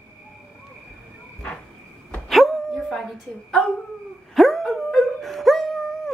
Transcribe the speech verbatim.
You're fine, you too. Oh!